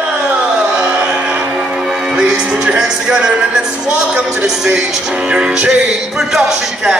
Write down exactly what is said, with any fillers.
Please put your hands together and let's welcome to the stage your Jade Production Cast.